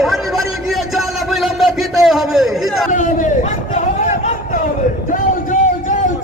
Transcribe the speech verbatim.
বাড়ি বাড়ি গিয়ে চাল অবিলম্বে দিতে হবে।